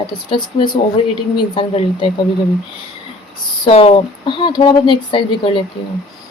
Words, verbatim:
तो स्ट्रेस की वजह से ओवर ईटिंग भी इंसान कर लेता है कभी कभी। सो so, हाँ थोड़ा बहुत एक्सरसाइज भी कर लेती हूँ।